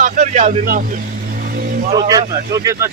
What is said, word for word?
Akar geldi, ne yapıyorsun? Çok etme, çok etme.